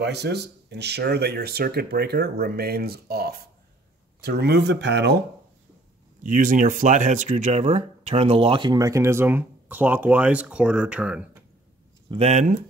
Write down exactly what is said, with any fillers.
devices, ensure that your circuit breaker remains off. To remove the panel, using your flathead screwdriver, turn the locking mechanism clockwise quarter turn. Then